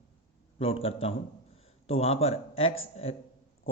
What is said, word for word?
plot करता हूँ तो वहाँ पर एक्स